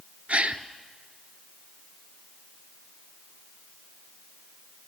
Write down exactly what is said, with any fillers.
(no speech)